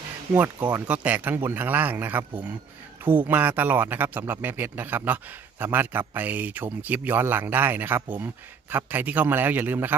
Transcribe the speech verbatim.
งวดก่อนก็แตกทั้งบนทั้งล่างนะครับผมถูกมาตลอดนะครับสำหรับแม่เพชรนะครับเนาะสามารถกลับไปชมคลิปย้อนหลังได้นะครับผมครับใครที่เข้ามาแล้วอย่าลืมนะครับ